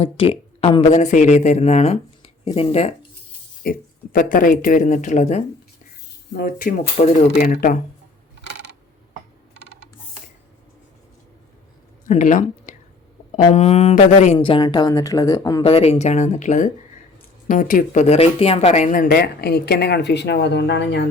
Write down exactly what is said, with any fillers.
നൂറ്റി അമ്പതിന് സെയിൽ ചെയ്ത് തരുന്നതാണ്. ഇതിൻ്റെ ഇപ്പോഴത്തെ റേറ്റ് വരുന്നിട്ടുള്ളത് നൂറ്റി മുപ്പത് രൂപയാണ് കേട്ടോ. ഉണ്ടല്ലോ ഒമ്പതര ഇഞ്ചാണ് കേട്ടോ വന്നിട്ടുള്ളത്. ഒമ്പതര ഇഞ്ചാണ് വന്നിട്ടുള്ളത്. നൂറ്റി മുപ്പത് റേറ്റ് ഞാൻ പറയുന്നുണ്ട്. എനിക്ക് തന്നെ കൺഫ്യൂഷൻ ആവും, അതുകൊണ്ടാണ് ഞാൻ